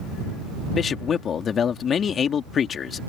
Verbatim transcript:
Bishop Whipple developed many able preachers